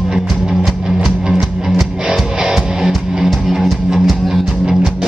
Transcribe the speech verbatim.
(no speech)